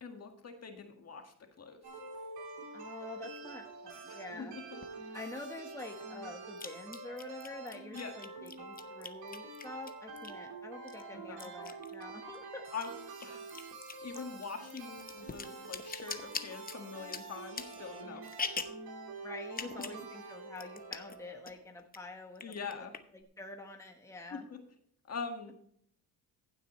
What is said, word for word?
It looked like they didn't wash the clothes. Oh, that's not fun. Yeah. I know there's like uh, the bins or whatever that you're yeah. just like digging through stuff. I can't. I don't think I can handle that. No. I'm even washing the like shirt or pants a million times, still no. Right? You just always think of how you found it, like in a pile with a yeah. bunch of, like dirt on it. Yeah. um.